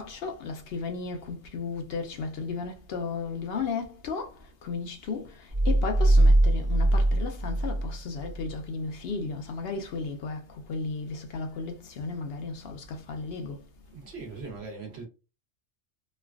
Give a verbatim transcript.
faccio la scrivania, il computer, ci metto il divanetto, il divano letto, come dici tu, e poi posso mettere una parte della stanza, la posso usare per i giochi di mio figlio, non so, magari i suoi Lego, ecco, quelli, visto che ha la collezione, magari, non so, lo scaffale Lego. Sì, così magari mentre